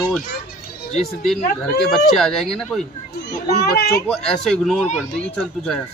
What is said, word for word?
रोज जिस दिन घर के बच्चे आ जाएंगे ना कोई, तो उन बच्चों को ऐसे इग्नोर कर देगी, चल तू जा।